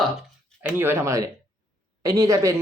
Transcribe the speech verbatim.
ไอ้นี่ไว้ทำอะไรเนี่ยไอ้นี่จะเป็น